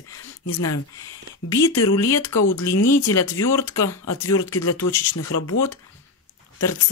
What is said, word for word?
не знаю, биты, рулетка, удлинитель, отвертка, отвертки для точечных работ, торцы.